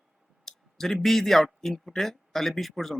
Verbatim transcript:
যদি বিশ দিই আউট ইনপুটে তাহলে বিশ পর্যন্ত